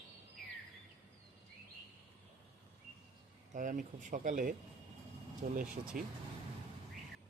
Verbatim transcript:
তাই আমি খুব সকালে চলে এসেছি।